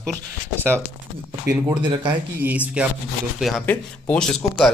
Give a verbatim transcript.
ऐसा pin code दे रखा है कि ये इसके आप दोस्तों यहाँ पे पोस्ट इसको कर